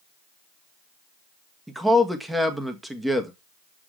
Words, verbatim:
He called the cabinet together